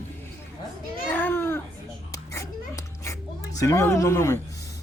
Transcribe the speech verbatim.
Seni mi alayım dondurmayı?